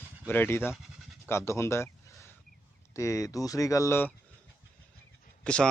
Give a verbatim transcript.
Variety ਦਾ ਕੱਦ ਹੁੰਦਾ। ਅਤੇ ਦੂਸਰੀ ਗੱਲ, ਕਿਸਾਨ